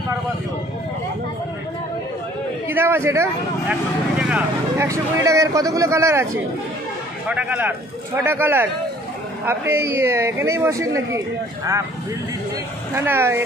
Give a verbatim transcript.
কি দাম আছে এটা? একশো কুড়ি টাকা। এর কতগুলো কালার আছে? ছটা কালার। ছটা কালার। আপনি এখানেই বসেন নাকি? না না